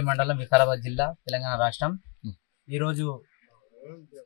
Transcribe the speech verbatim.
మండలం వికారాబాద్ జిల్లా తెలంగాణ రాష్ట్రం. ఈరోజు